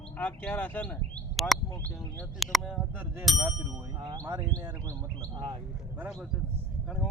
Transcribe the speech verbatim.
આ ક્યારા છે ને પાંચમો કે ત્યાંથી તમે અધર જે વાપર્યું હોય મારે એને યાર કોઈ મતલબ બરાબર છે. કારણ કે